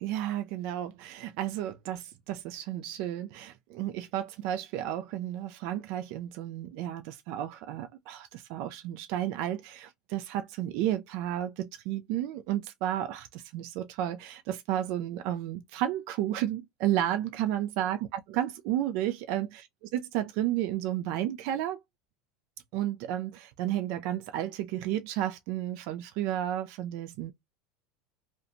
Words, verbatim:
Ja, genau. Also, das das ist schon schön. Hm, ich war zum Beispiel auch in, äh, Frankreich in so 'n ja, das war auch, äh ach, das war auch schon steinalt. Das hat so 'n Ehepaar betrieben und zwar ach, das finde ich so toll. Das war so 'n, ähm, Pfannkuchenladen, kann man sagen, also ganz urig. Ähm, du sitzt da drin wie in so 'nem Weinkeller und, ähm, dann hängen da ganz alte Gerätschaften von früher, von diesen